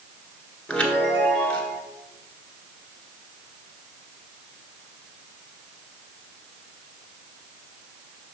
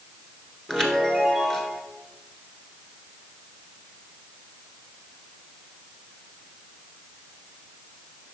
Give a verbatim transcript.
(no speech)